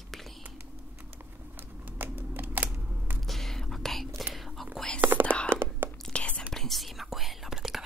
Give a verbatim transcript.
Ok, ho questa che è sempre in cima, quella praticamente